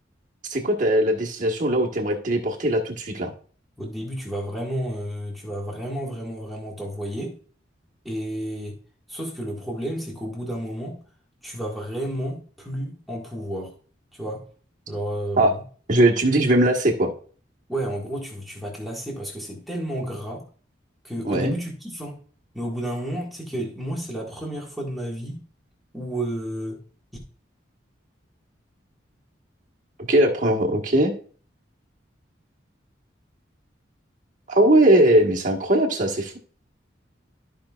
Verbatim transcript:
C'est quoi ta- la destination là où tu aimerais te téléporter là tout de suite là? Au début, tu vas vraiment, euh, tu vas vraiment, vraiment, vraiment t'envoyer. Et sauf que le problème, c'est qu'au bout d'un moment, tu vas vraiment plus en pouvoir. Tu vois? Genre, euh, Ah, je, tu me dis que je vais me lasser quoi. ouais, en gros, tu, tu vas te lasser parce que c'est tellement gras que au début, Ouais. tu kiffes, hein. Mais au bout d'un moment, tu sais que moi, c'est la première fois de ma vie où, euh, Ok, la première. Ok. Ah ouais, mais c'est incroyable ça, c'est fou.